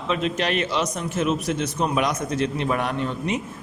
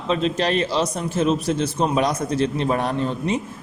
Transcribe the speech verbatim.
पर जो क्या ये असंख्य रूप से जिसको हम बढ़ा सकते जितनी बढ़ानी उतनी